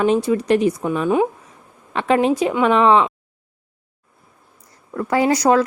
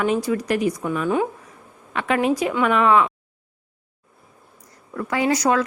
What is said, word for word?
One inch విడితే తీసుకున్నాను. అక్కడి నుంచి మన ఇప్పుడు పైన షోల్డర్